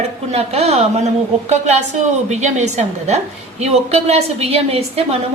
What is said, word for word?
కడుక్కున్నాక మనము ఒక్క గ్లాసు బియ్యం వేసాం కదా, ఈ ఒక్క గ్లాసు బియ్యం వేస్తే మనము